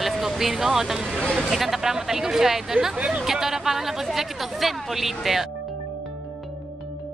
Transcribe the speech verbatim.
Λευκό Πύργο, όταν ήταν τα πράγματα λίγο πιο έντονα και τώρα πάνε να αποδιδά και το δεν πωλείται.